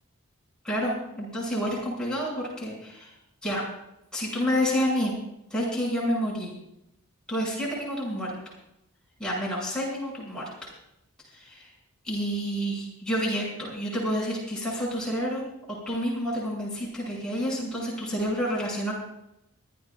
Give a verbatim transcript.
Claro, entonces igual es complicado porque ya, si tú me decías a mí, sabes que yo me morí, tuve siete minutos muertos, ya menos seis minutos muertos, y yo vi esto, y yo te puedo decir, quizás fue tu cerebro o tú mismo te convenciste de que hay eso, entonces tu cerebro relacionó.